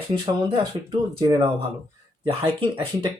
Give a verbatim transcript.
async সম্বন্ধে আসলে একটু জেনে নেওয়া ভালো যে হাইকিন অ্যাসিনটা